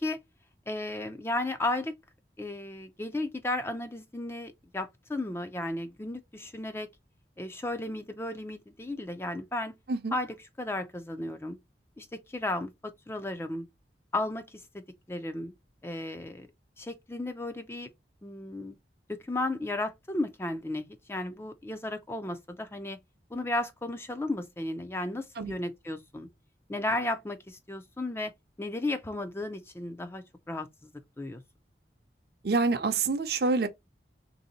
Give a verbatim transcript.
Peki, eee, yani, aylık, eee, gelir gider analizini yaptın mı? Yani, günlük düşünerek, eee, şöyle miydi, böyle miydi değil de, yani, ben Hı hı. aylık şu kadar kazanıyorum, işte, kiram, faturalarım, almak istediklerim, eee, şeklinde böyle bir, ımm, doküman yarattın mı kendine hiç? Yani, bu yazarak olmasa da, hani, bunu biraz konuşalım mı seninle? Yani, nasıl Tabii. yönetiyorsun? Neler yapmak istiyorsun ve neleri yapamadığın için daha çok rahatsızlık duyuyorsun? Yani, aslında şöyle